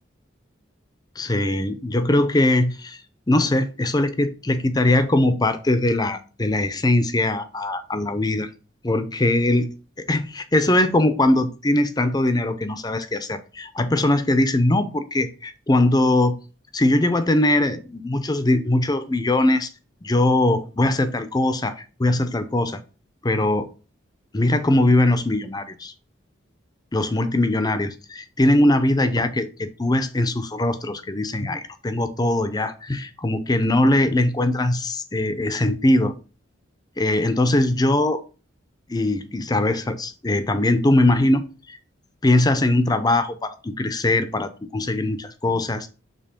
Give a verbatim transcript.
Sí, yo creo que, no sé, eso le, qui- le quitaría como parte de la, de la esencia a, a la vida, porque el- eso es como cuando tienes tanto dinero que no sabes qué hacer. Hay personas que dicen, no, porque cuando, si yo llego a tener muchos, di- muchos millones, yo voy a hacer tal cosa, voy a hacer tal cosa, pero mira cómo viven los millonarios, los multimillonarios, tienen una vida ya que, que tú ves en sus rostros que dicen, ay, lo tengo todo ya, como que no le, le encuentran eh, eh, sentido. Eh, entonces yo, y, y sabes, eh, también tú me imagino, piensas en un trabajo para tú crecer, para tú conseguir muchas cosas.